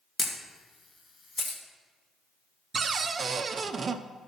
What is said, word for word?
(no speech)